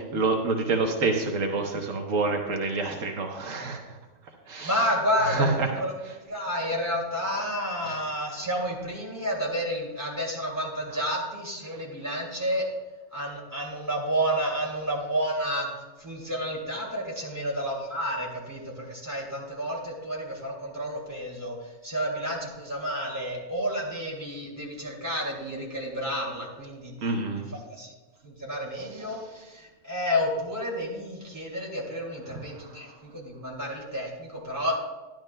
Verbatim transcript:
lo, lo dite lo stesso che le vostre sono buone e quelle degli altri no. Ma guarda, in realtà siamo i primi ad, avere, ad essere avvantaggiati se le bilance hanno, hanno, una buona, hanno una buona funzionalità, perché c'è meno da lavorare, capito? Perché sai, tante volte tu arrivi a fare un controllo peso, se la bilancia pesa male o la devi, devi cercare di ricalibrarla, quindi di, mm-hmm. di farla funzionare meglio, eh, oppure devi chiedere di aprire un intervento tecnico, di mandare il tecnico, però